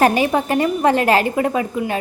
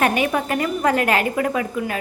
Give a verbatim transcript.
తన్నయ్య పక్కనే వాళ్ళ డాడీ కూడా పడుకున్నాడు.